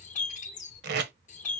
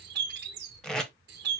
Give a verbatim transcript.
(no speech)